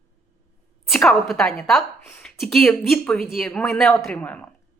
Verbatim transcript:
Цікаве питання, так? Тільки відповіді ми не отримуємо.